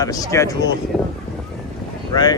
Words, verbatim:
have a schedule, right?